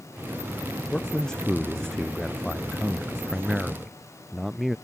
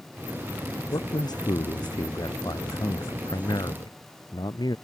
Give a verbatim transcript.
Brooklyn's food is to gratify its hunger primarily, not merely